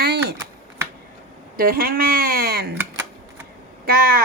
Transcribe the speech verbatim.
The Hangman เก้า